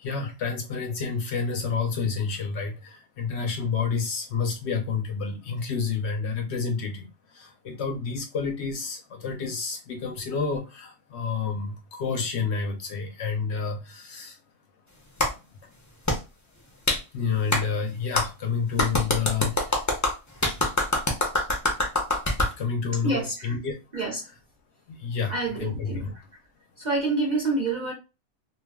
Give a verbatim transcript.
Yeah, transparency and fairness are also essential, right? International bodies must be accountable, inclusive, and uh, representative. Without these qualities, authorities becomes you know um, caution, I would say, and uh, you know, and uh, yeah, coming to the coming to you know Yes, India. yes, Yeah, I you agree can with you. continue. So I can give you some real world.